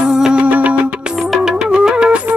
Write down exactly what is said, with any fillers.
(no speech)